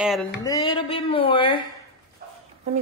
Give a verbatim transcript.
Add a little bit more.